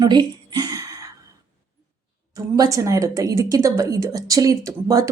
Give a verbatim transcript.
ನೋಡಿ ತುಂಬ ಚೆನ್ನಾಗಿರುತ್ತೆ. ಇದಕ್ಕಿಂತ ಬ ಇದು ಆ್ಯಕ್ಚುಲಿ ತುಂಬ